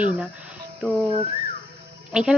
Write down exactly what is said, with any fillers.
না। তো এখানে